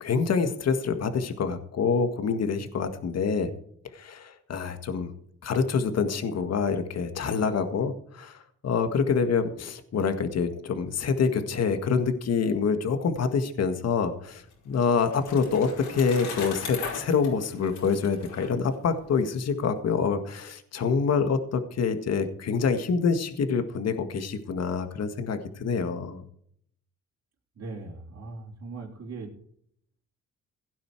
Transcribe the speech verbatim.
굉장히 스트레스를 받으실 것 같고 고민이 되실 것 같은데 아 좀 가르쳐 주던 친구가 이렇게 잘 나가고 어 그렇게 되면 뭐랄까 이제 좀 세대 교체 그런 느낌을 조금 받으시면서 어 '앞으로 또 어떻게 또 새 새로운 모습을 보여줘야 될까.' 이런 압박도 있으실 것 같고요. 어 정말 어떻게 이제 '굉장히 힘든 시기를 보내고 계시구나.' 그런 생각이 드네요. 네. 아 정말 그게